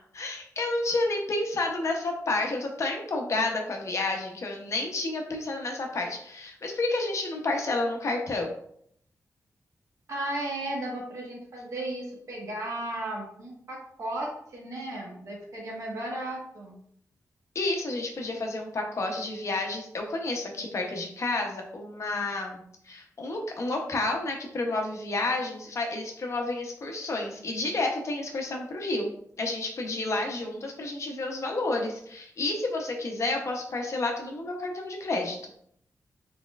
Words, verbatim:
Eu não tinha nem pensado nessa parte. Eu tô tão empolgada com a viagem que eu nem tinha pensado nessa parte. Mas por que que a gente não parcela no cartão? Ah, é, dava pra gente fazer isso, pegar um pacote, né? Daí ficaria mais barato. E isso, a gente podia fazer um pacote de viagens. Eu conheço aqui perto de casa uma, um, loca- um local, né, que promove viagens. fa- Eles promovem excursões e direto tem excursão para o Rio. A gente podia ir lá juntas para a gente ver os valores. E se você quiser, eu posso parcelar tudo no meu cartão de crédito.